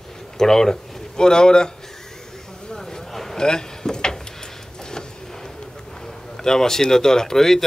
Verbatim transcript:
Por ahora. Por ahora. ¿Eh? Estamos haciendo todas las pruebitas.